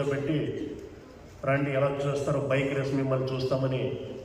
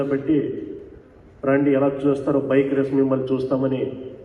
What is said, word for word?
పెట్టి రండి ఎలా చూస్తారో బైక్ రేస్ మిమ్మల్ని చూస్తామని